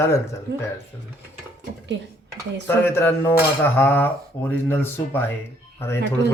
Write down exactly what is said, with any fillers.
चालेल चालेल काय अडचण नाही. ओके तर मित्रांनो आता हा ओरिजिनल सूप आहे. आता हे थोडं